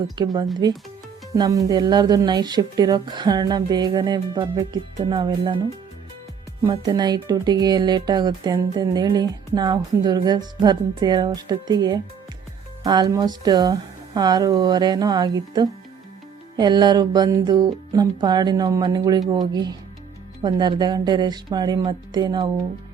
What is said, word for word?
ಅದಕ್ಕೆ ಬಂದ್ವಿ. ನಮ್ದು ಎಲ್ಲರದು ನೈಟ್ ಶಿಫ್ಟ್ ಇರೋ ಕಾರಣ ಬೇಗನೆ ಬರಬೇಕಿತ್ತು ನಾವೆಲ್ಲನೂ. ಮತ್ತು ನೈಟ್ ಡ್ಯೂಟಿಗೆ ಲೇಟ್ ಆಗುತ್ತೆ ಅಂತಂದೇಳಿ ನಾವು ದುರ್ಗ ಬಂದು ಸೇರೋ ಅಷ್ಟೊತ್ತಿಗೆ ಆಲ್ಮೋಸ್ಟ್ ಆರೂವರೆನೋ ಆಗಿತ್ತು. ಎಲ್ಲರೂ ಬಂದು ನಮ್ಮ ಪಾಡಿ ನಾವು ಮನೆಗಳಿಗೆ ಹೋಗಿ ಒಂದು ಅರ್ಧ ಗಂಟೆ ರೆಸ್ಟ್ ಮಾಡಿ ಮತ್ತೆ ನಾವು